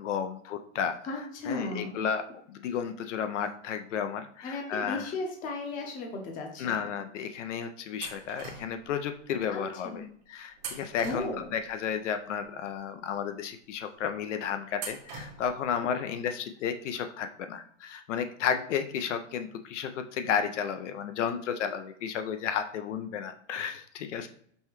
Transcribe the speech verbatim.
গম, ভুট্টা, আচ্ছা। হ্যাঁ? এগুলা দিগন্তজোড়া মাঠ থাকবে আমার। মানে আপনি আ দেশীয় স্টাইলে আসলে করতে না, চাচ্ছেন। না এখানেই হচ্ছে বিষয়টা। এখানে প্রযুক্তির ব্যবহার আচ্ছা। হবে। ঠিক আছে? এখন তো ও! দেখা যায় যে আপনার আ আমাদের দেশে কৃষকরা মিলে ধান কাটে। তখন আমার ইন্ডাস্ট্রিতে কৃষক থাকবে না। মানে থাকবে কৃষক কিন্তু কৃষক হচ্ছে গাড়ি চালাবে। মানে যন্ত্র চালাবে। কৃষক ওই যে হাতে বুনবে না। ঠিক আছে?